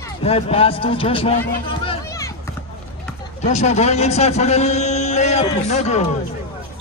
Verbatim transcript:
Nice pass to Joshua. Joshua going inside for the layup. No good.